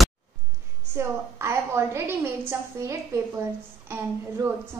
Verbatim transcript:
So I have already made some faded papers and wrote some